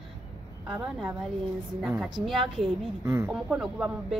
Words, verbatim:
abaana abalenzi nakati myaka ebiri omukono guba mu